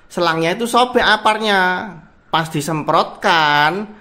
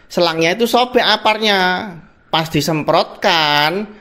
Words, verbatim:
selangnya itu sobek aparnya. Pas disemprotkan